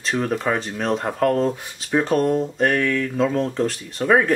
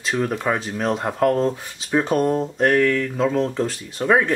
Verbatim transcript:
Two of the cards you milled have hollow, Spirit Coal, a normal Ghosty. So very good.